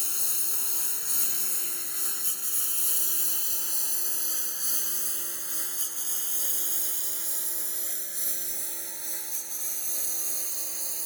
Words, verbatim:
(no speech)